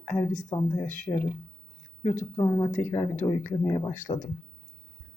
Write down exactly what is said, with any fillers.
Elbistan'da yaşıyorum. YouTube kanalıma tekrar video yüklemeye başladım.